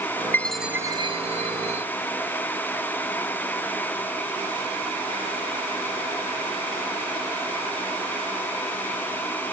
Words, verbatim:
(no speech)